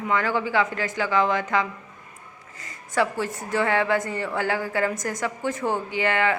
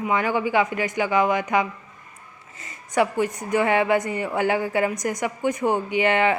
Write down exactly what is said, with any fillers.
मेहमानों का भी काफ़ी रश लगा हुआ था। सब कुछ जो है बस अल्लाह के करम से सब कुछ हो गया।